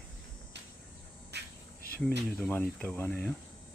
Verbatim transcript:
신메뉴도 많이 있다고 하네요.